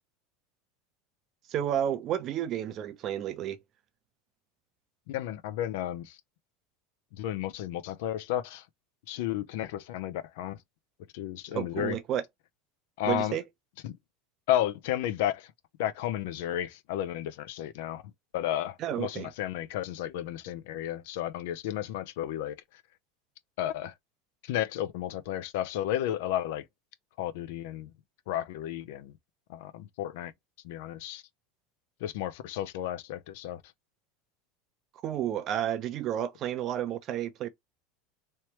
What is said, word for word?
So, uh, what video games are you playing lately? Yeah, man, I've been um doing mostly multiplayer stuff to connect with family back home, which is in Oh, cool. Missouri. Like what? What'd you Um, say? to, oh, family back back home in Missouri. I live in a different state now, but uh, Oh, most of my okay. family and cousins like live in the same area, so I don't get to see them as much. But we like uh connect over multiplayer stuff. So lately, a lot of like Call of Duty and Rocket League and um Fortnite, to be honest, just more for social aspect of stuff. Cool. Uh, did you grow up playing a lot of multiplayer?